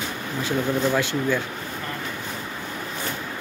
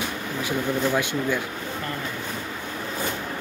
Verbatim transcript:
Masya Allah, kita watching there.